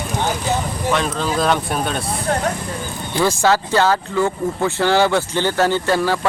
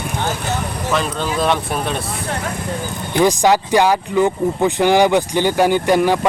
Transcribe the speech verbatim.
पांडुरंग रामचंद्र धडस. हे सात ते आठ लोक उपोषणाला बसलेले आहेत आणि त्यांना